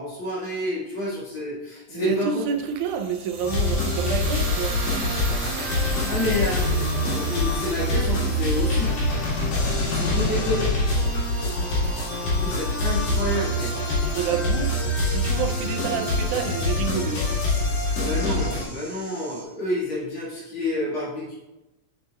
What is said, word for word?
en soirée, tu vois, sur ces... C'est tous ces trucs-là, mais c'est vraiment comme la grèce, tu vois. Ah, mais euh, c'est la grèce, en fait, c'est aussi. Je peux déconner. C'est incroyable. De la bouffe, si tu manges que des salades pétales, c'est rigolo. Bah non, bah non. Eux, ils aiment bien tout ce qui est barbecue.